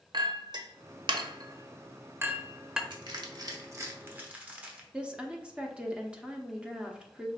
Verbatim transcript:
This unexpected and timely draft proved